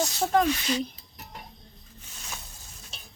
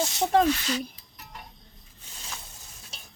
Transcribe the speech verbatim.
টানছি